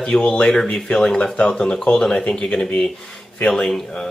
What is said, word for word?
You will later be feeling left out in the cold, and I think you're going to be feeling uh,